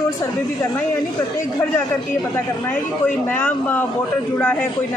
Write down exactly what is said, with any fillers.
और सर्वे भी करना है, यानी प्रत्येक घर जाकर के ये पता करना है कि कोई नया वोटर जुड़ा है, कोई